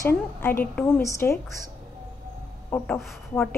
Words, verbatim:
I did two mistakes out of what